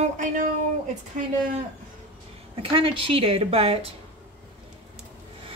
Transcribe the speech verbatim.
I know it's kind of, I kind of cheated, but